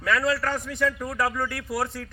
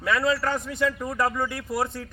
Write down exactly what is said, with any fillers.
manual transmission two W D four seater.